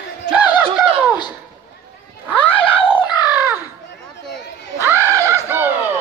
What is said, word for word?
¡Ya los estamos!